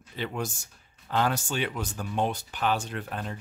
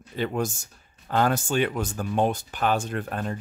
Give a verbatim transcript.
it was, honestly, it was the most positive energy